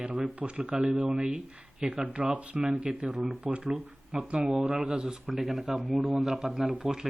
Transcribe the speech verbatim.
ఇరవై పోస్టులు ఖాళీగా ఉన్నాయి. ఇక డ్రాప్స్ మ్యాన్కి అయితే రెండు పోస్టులు. మొత్తం ఓవరాల్గా చూసుకుంటే కనుక మూడు వందల పద్నాలుగు పోస్టులు